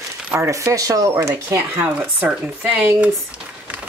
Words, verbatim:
artificial or they can't have certain things.